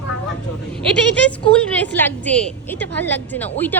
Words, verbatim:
এটা এটা school dress লাগছে, এটা ভাল লাগছে না, ওইটা